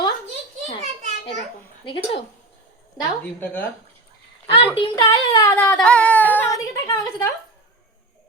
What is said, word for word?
এই দেখো দেখেছো দাও ডিমটা কাট আর ডিমটা আয় দাদা দাদা আমাদেরকে তাকাও কাছে দাও